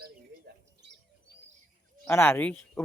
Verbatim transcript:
અને હારી